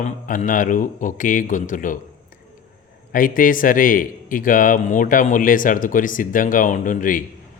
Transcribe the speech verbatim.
అన్నారు ఒకే గొంతులో. అయితే సరే, ఇక మూటా ముల్లే సర్దుకొని సిద్ధంగా ఉండుండ్రి,